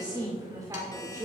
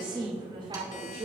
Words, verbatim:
scene from the fact that